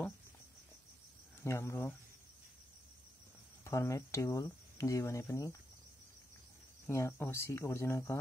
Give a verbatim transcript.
यो हाम्रो format table जे भने पनि यहाँ ओसी ओरिजिनल कलर